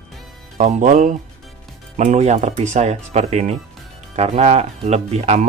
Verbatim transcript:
tombol menu yang terpisah ya seperti ini, karena lebih aman